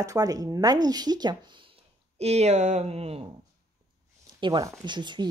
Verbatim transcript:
La toile est magnifique. Et, euh, et voilà, je suis